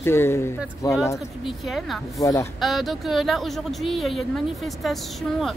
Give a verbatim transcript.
patriote, voilà. républicaine. Voilà. Euh, donc euh, là aujourd'hui il y a une manifestation